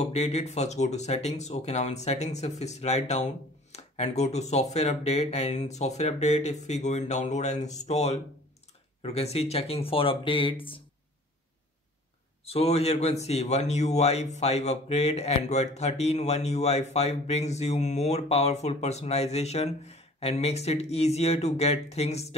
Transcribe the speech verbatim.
update it, first go to settings. Okay, now in settings, if we slide down and go to software update, and in software update, if we go in download and install, you can see checking for updates. So here you can see One U I five upgrade, Android thirteen One U I five brings you more powerful personalization and makes it easier to get things done.